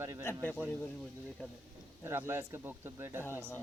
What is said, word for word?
পরিবারের মধ্যে এখানে রাব্বা আজকে বক্তব্য এটা